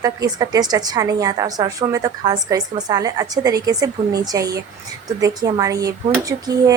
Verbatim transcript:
तक इसका टेस्ट अच्छा नहीं आता, और सरसों में तो खासकर इसके मसाले अच्छे तरीके से भुननी चाहिए। तो देखिए हमारी ये भुन चुकी है।